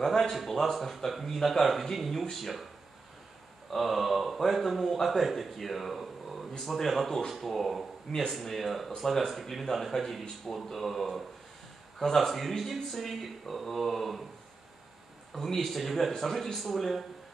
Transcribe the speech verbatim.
Задача была, скажем так, не на каждый день и не у всех. Поэтому, опять-таки, несмотря на то, что местные славянские племена находились под казахской юрисдикцией, вместе они вряд ли сожительствовали,